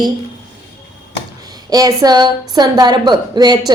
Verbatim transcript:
ਇਸ ਸੰਦਰਭ ਵਿੱਚ